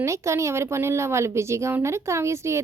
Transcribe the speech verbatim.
ఉన్నాయి. కానీ ఎవరి పనుల్లో వాళ్ళు బిజీగా ఉన్నారు. కావ్యశ్రీ